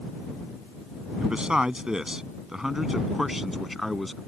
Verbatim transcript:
And besides this, the hundreds of questions which I was